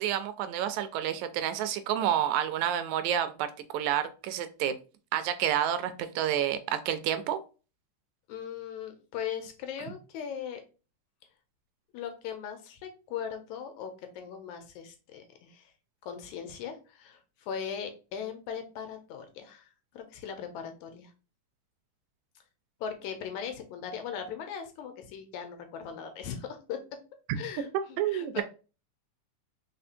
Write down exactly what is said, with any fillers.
digamos, cuando ibas al colegio, ¿tenés así como alguna memoria particular que se te haya quedado respecto de aquel tiempo? Mm, pues creo que lo que más recuerdo o que tengo más este conciencia fue en preparatoria. Creo que sí, la preparatoria. Porque primaria y secundaria, bueno, la primaria es como que sí, ya no recuerdo nada de eso.